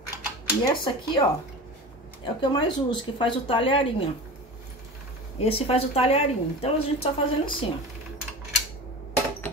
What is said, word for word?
E essa aqui, ó, é o que eu mais uso, que faz o talharinho, ó. Esse faz o talharinho. Então, a gente tá fazendo assim, ó.